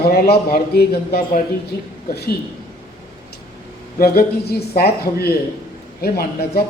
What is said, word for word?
शहराला भारतीय जनता पार्टीची कशी प्रगतीची साथ हवी आहे हे मांडण्याचा